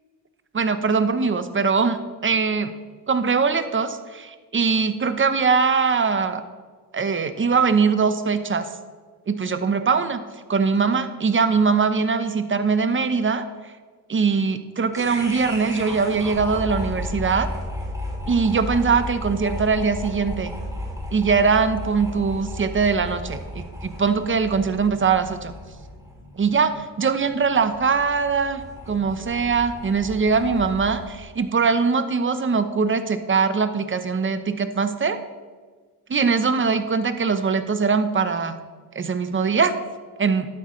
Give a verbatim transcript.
Bueno, perdón por mi voz, pero eh, compré boletos y creo que había, eh, iba a venir dos fechas y pues yo compré para una con mi mamá y ya mi mamá viene a visitarme de Mérida y creo que era un viernes, yo ya había llegado de la universidad y yo pensaba que el concierto era el día siguiente y ya eran pon tú siete de la noche y, y pon tú que el concierto empezaba a las ocho. Y ya, yo bien relajada, como sea, en eso llega mi mamá y por algún motivo se me ocurre checar la aplicación de Ticketmaster y en eso me doy cuenta que los boletos eran para ese mismo día, en